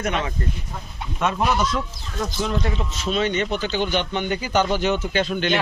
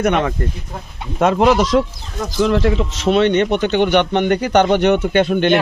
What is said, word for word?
আমাকে তারপরে দর্শক একটু সময় নিয়ে প্রত্যেকটা করে জাতমান দেখি, তারপর যেহেতু ক্যাশ অন ডেলিভারি